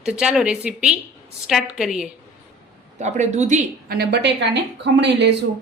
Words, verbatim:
તો ચાલો recipe start કરીએ. તો આપણે દૂધી અને બટેકાને ખમણી લેશું.